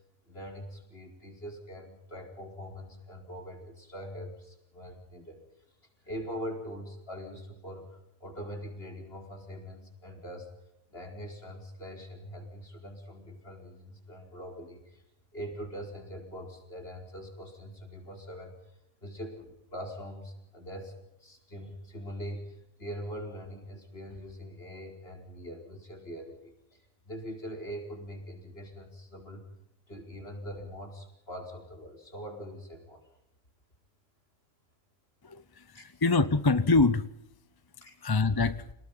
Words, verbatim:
learning speed. Teachers can track performance and provide extra helps when needed. A I-powered tools are used for automatic grading of assignments and tests, language translation, helping students from different regions learn globally, A tutors and chatbots that answers questions twenty-four seven, virtual classrooms that stim- simulate real-world learning experience using A I and V R, virtual reality. In the future, A I could make education accessible to even the remote parts of the world. So, what do you say more? You know, to conclude, uh, that